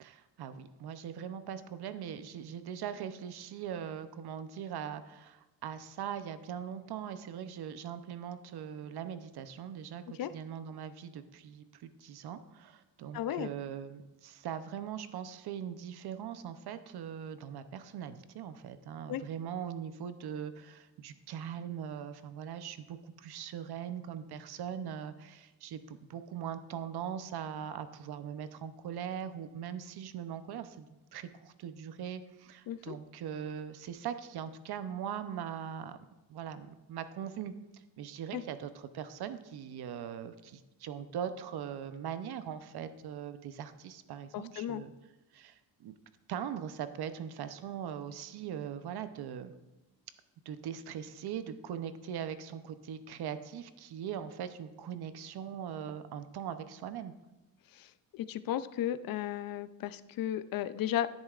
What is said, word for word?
Ah oui, moi j'ai vraiment pas ce problème, mais j'ai j'ai déjà réfléchi, heu, comment dire, à à ça il y a bien longtemps et c'est vrai que je j'implémente, heu, la méditation déjà OK. quotidiennement dans ma vie depuis plus de dix ans. Ah Donc ouais? heu, ça a vraiment, je pense, fait une différence en fait, heu, dans ma personnalité en fait, hein. Oui. Vraiment au niveau de du calme, heu, enfin voilà, je suis beaucoup plus sereine comme personne, heu, j'ai beau beaucoup moins tendance à à pouvoir me mettre en colère ou même si je me mets en colère, c'est de très courte durée. Mmh mh. Donc heu, c'est ça qui en tout cas moi m'a voilà, m'a convenu. Mais je dirais qu'il y a d'autres personnes qui, heu, qui qui ont d'autres, heu, manières en fait, heu, des artistes par exemple, je Forcément. peindre ça peut être une façon, heu, aussi, heu, voilà de de déstresser, de connecter avec son côté créatif qui est en fait une connexion, heu, un temps avec soi-même. Et tu penses que, heu, parce que, heu, déjà